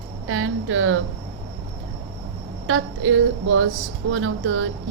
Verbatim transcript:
and uh, Tat was one of the